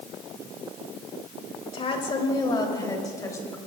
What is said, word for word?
Tad suddenly allowed the head to touch the